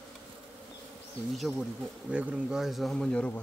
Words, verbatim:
잊어버리고 왜 그런가 해서 한번 열어봤어요.